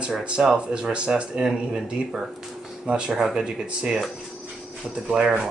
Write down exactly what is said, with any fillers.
itself is recessed in even deeper. I'm not sure how good you could see it with the glare and